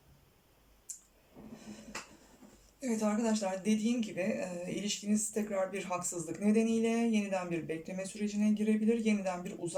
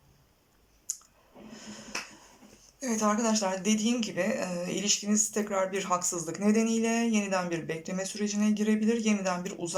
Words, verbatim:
Evet arkadaşlar, dediğim gibi e, ilişkiniz tekrar bir haksızlık nedeniyle yeniden bir bekleme sürecine girebilir. Yeniden bir uzak